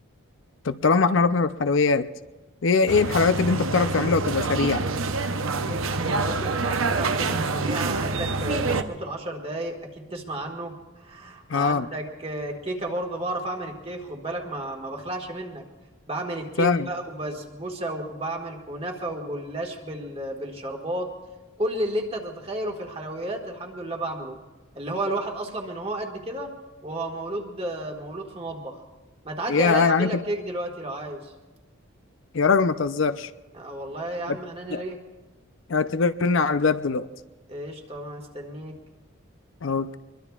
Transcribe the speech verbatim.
طب طالما احنا رحنا للحلويات، ايه ايه الحلويات اللي انت بتعرف تعملها وتبقى سريعة؟ عندك بسكوت العشر دقايق، اكيد تسمع عنه. اه. عندك آه، كيكه برضه، بعرف اعمل الكيك، خد بالك ما ما بخلعش منك. بعمل الكيك فاهم. بقى وبسبوسه، وبعمل كنافه وجلاش بال- بالشربات. كل اللي انت تتخيله في الحلويات الحمد لله بعمله. اللي هو الواحد اصلا من هو قد كده وهو مولود آه، مولود في مطبخ. ما تعدي يا عليا يعني اعمل انت، لك كيك دلوقتي لو عايز. يا راجل ما تهزرش. آه، والله يا عم انا ليه. اعتبرني على الباب دلوقتي. ايش طبعا مستنيك. أوكي.